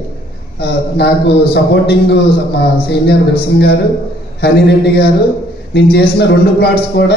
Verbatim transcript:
నాకు సపోర్టింగ్ మా సీనియర్ దర్శన్ గారు, హనీ రెడ్డి గారు, నేను చేసిన రెండు ప్లాట్స్ కూడా